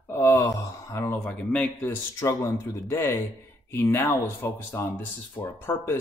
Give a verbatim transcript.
oh, I don't know if I can make this, struggling through the day. He now was focused on, this is for a purpose.